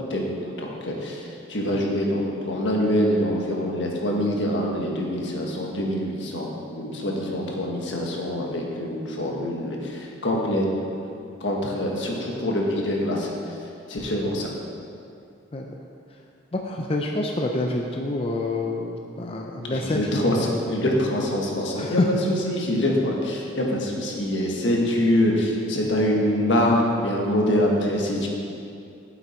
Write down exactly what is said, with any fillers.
Donc tu vas jouer donc ton annuel d'environ les trois mille dirhams, les deux mille cinq cents, deux mille huit cents, soit disant trois mille cinq cents avec une formule complète, contre, surtout pour le prix des glaces. C'est seulement ça. Ouais. Bon, je pense qu'on a bien fait le tour. Euh, bah, le trois cent soixante, il n'y a pas de souci. Il n'y a pas de souci. C'est tu, c'est une marque, mais un modèle après, c'est